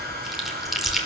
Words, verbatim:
(no speech)